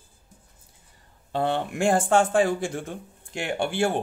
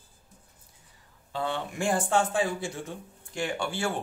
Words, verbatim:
મેં હસતા હસતા એવું કીધું હતું કે અવયવો